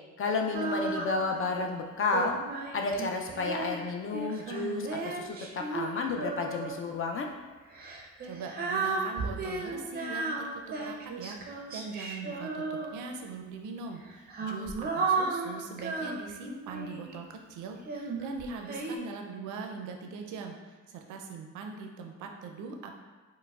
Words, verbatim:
Kalau minuman yang dibawa bareng bekal, ada cara supaya air minum, jus, atau susu tetap aman beberapa jam di suhu ruangan? Coba gunakan botol bersih yang tertutup rapat ya, dan jangan buka tutupnya sebelum diminum. Jus atau susu sebaiknya disimpan di botol kecil dan dihabiskan dalam dua hingga tiga jam, serta simpan di tempat teduh